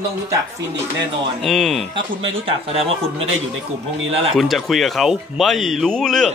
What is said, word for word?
ต้องรู้จักฟินิกแน่นอนถ้าคุณไม่รู้จักแสดงว่าคุณไม่ได้อยู่ในกลุ่มพวกนี้แล้วแหละคุณจะคุยกับเขาไม่รู้เรื่อง